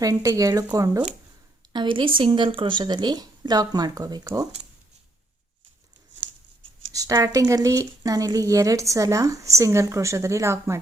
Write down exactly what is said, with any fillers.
ಫ್ರಂಟಿಗೆ ಎಳ್ಕೊಂಡು ನಾವಿಲ್ಲಿ single ಕ್ರೋಶದಲ್ಲಿ lock ಮಾಡ್ಕೋಬೇಕು. ಸ್ಟಾರ್ಟಿಂಗಲ್ಲಿ ನಾನಿಲ್ಲಿ ಎರಡು ಸಲ ಸಿಂಗಲ್ ಕ್ರೋಶದಲ್ಲಿ ಲಾಕ್ ಮಾಡಿ